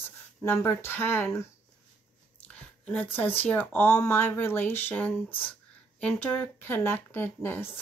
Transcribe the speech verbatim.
number ten. And it says here, all my relations, interconnectedness.